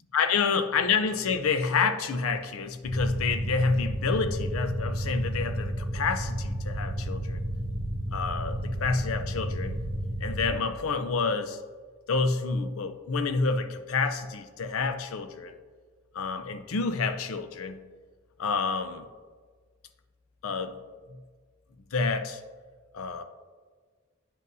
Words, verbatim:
I don't. I didn't say they had to have kids because they, they have the ability. That's, I'm saying that they have the capacity to have children, uh, the capacity to have children, and that my point was those who well, women who have the capacity to have children um, and do have children, um, uh, that uh,